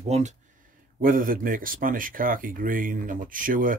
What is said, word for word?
want. Whether they'd make a Spanish khaki green, I'm not sure.